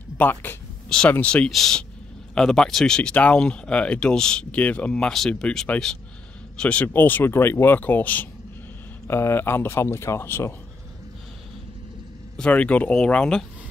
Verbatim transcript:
back seven seats, uh, the back two seats down, uh, it does give a massive boot space. So it's also a great workhorse uh, and a family car. So very good all-rounder.